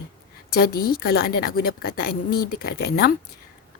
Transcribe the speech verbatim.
Jadi, kalau anda nak guna perkataan ni dekat ayat enam,